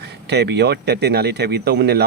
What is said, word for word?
ထည့်ပြီးတော့တက်တင်တာလေးထည့်ပြီးသုံးမိနစ်